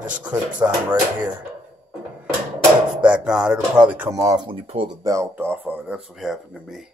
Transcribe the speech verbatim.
Just clips on right here. Clips back on. It'll probably come off when you pull the belt off of it. That's what happened to me.